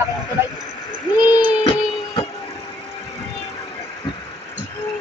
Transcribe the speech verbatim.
Tulay.